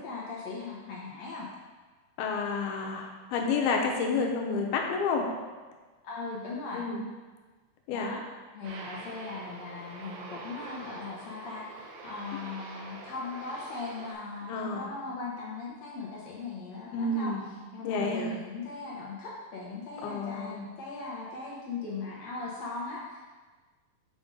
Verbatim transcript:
ca ca sĩ Hoàng Hoàng Hải hông? Ờ, hình như là ca sĩ người người Bắc, đúng hông? Ừ, đúng rồi. Ừm. Yeah. Đó, thì hồi xưa là là mình cũng, ơ, gọi là, sao ta, ờ, không có xem, ơ, hông Ờ. có quan tâm đến cái người ca sĩ này nhiều lắm lắm đâu. Ừm, Nhưng mà vậy hả? từ những cái, a, đoạn khích về những cái, Ờ. a, ca những cái, a, cái chương trình mà Our Song á